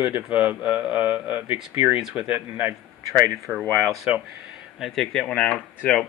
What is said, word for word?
good of a, a, a of experience with it, and I've tried it for a while, so I take that one out. So